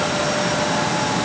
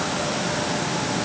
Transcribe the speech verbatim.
(no speech)